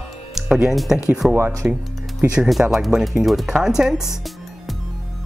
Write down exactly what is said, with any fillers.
Again, thank you for watching. Be sure to hit that like button if you enjoyed the content.